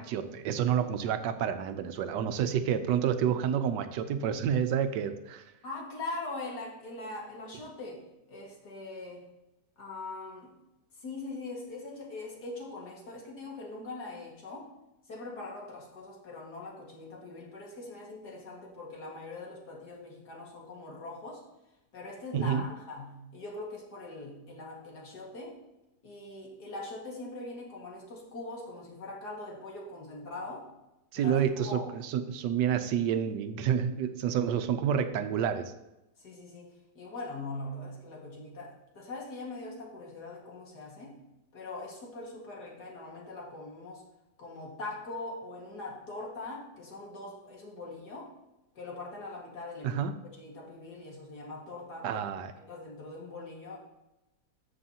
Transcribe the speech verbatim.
achiote. Eso no lo consigo acá para nada en Venezuela. O no sé si es que de pronto lo estoy buscando como achiote y por eso nadie sabe qué es. Ah, claro, el, a- el, a- el achiote. Este. am, sí, sí, sí, es, es, hecho, es hecho con esto. Es que te digo que nunca la he hecho. Sé preparar otras cosas, pero no la cochinita pibil. Pero es que se me hace interesante porque la mayoría de los platillos mexicanos son como rojos, pero este es Ujú. naranja. Y yo creo que es por el, el, a- el achiote. Y el achiote siempre viene como en estos cubos, como si fuera caldo de pollo concentrado, Sí, pero lo he así visto, como. son, son, son bien así, bien, bien- son, son, son como rectangulares. Sí, sí, sí. Y bueno, no, la verdad es que la cochinita, sabes que ya me dio esta curiosidad de cómo se hace, pero es súper, súper rica y normalmente la comemos como taco o en una torta, que son dos, es un bolillo, que lo parten a la mitad y le ponen Ajá. cochinita pibil y eso se llama torta, porque lo Ay, metas dentro de un bolillo.